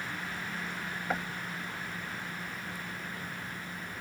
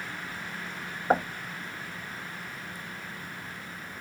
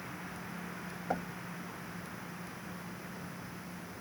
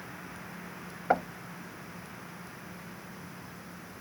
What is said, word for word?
(no speech)